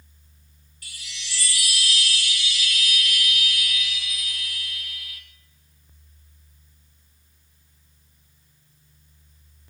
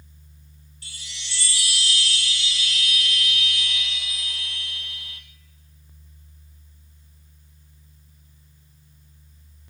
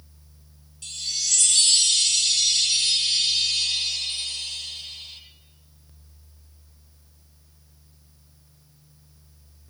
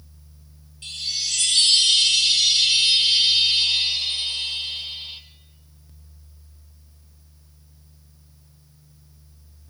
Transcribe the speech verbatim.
(no speech)